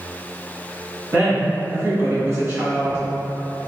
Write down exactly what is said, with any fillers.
Then everybody was a child.